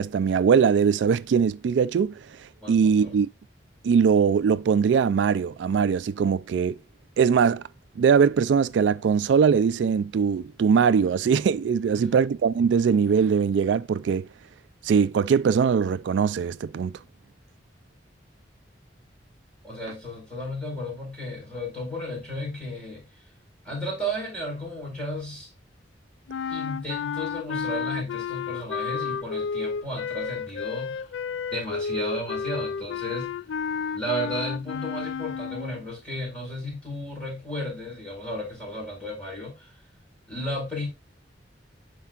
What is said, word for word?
hasta mi abuela debe saber quién es Pikachu, Buen y, punto. y, y lo, lo pondría a Mario, a Mario, así como que, es más, debe haber personas que a la consola le dicen tu, tu Mario, así, es- así prácticamente ese nivel deben llegar, porque sí, cualquier persona lo reconoce a este punto. O sea, estoy totalmente de acuerdo porque, sobre todo por el hecho de que han tratado de generar como muchos intentos de mostrar a la gente estos personajes y con el tiempo han trascendido demasiado, demasiado. Entonces, la verdad, el punto más importante, por ejemplo, es que no sé si tú recuerdes, digamos ahora que estamos hablando de Mario, la primera